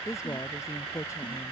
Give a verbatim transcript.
Exato, sim, importante.